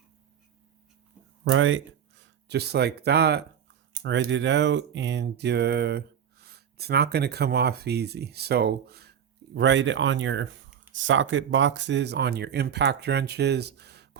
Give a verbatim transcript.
right? Just like that, write it out, and uh, it's not going to come off easy. So write it on your socket boxes, on your impact wrenches,